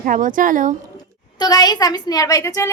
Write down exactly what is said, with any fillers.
খাবো চলো। তো গাইস আমি স্নেহার বাড়িতে চলে